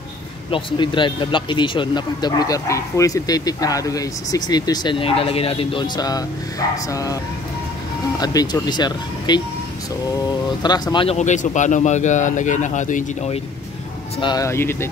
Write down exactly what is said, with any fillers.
luxury drive na black edition na five W thirty. Fully synthetic na ito guys. six liters yan yung ilalagay natin doon sa sa adventure ni sir. Okay? So tara, samahan nyo ko guys kung paano maglagay ng Hado engine oil sa unit na ito.